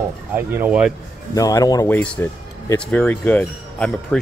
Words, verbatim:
I, you know what? No, I don't want to waste it. It's very good. I'm appreciative.